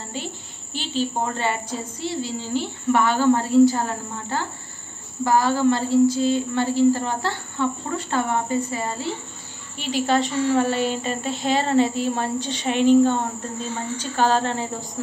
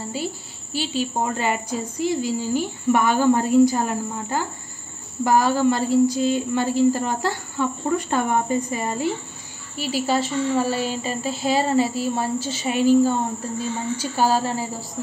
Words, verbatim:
అండి ఈ tea powder add చేసి దీనిని బాగా మరిగించాలన్నమాట. బాగా మరిగించి మరిగిన తర్వాత అప్పుడు స్టవ్ ఆపేసేయాలి. ఈ డికాషన్ వల్ల ఏంటంటే హెయిర్ అనేది మంచి షైనింగ్గా ఉంటుంది, మంచి కలర్ అనేది వస్తుంది.